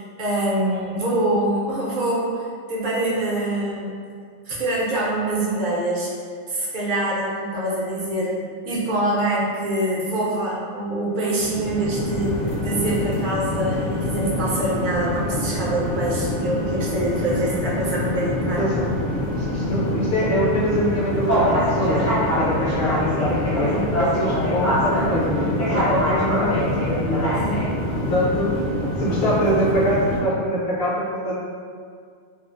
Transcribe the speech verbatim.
Hum, vou vou tentar, hum, retirar aqui algumas ideias. Se calhar, como estavas a dizer, ir com alguém que devolva o o peixinho em vez de trazer para casa e dizendo que está sardinhada, não se descada do peixe, que eu que eu gostaria de fazer, se está a pensar um bocadinho mais. Pois, isto isto é é outra coisa que também eu falo, as pessoas raivas, mas já dizem que é próximos que eu faço a coisa, é que há mais normalmente, não é? Portanto, se me está a trazer para cá, se me está a trazer para cá, portanto,